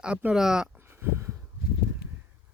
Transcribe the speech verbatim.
আপনারা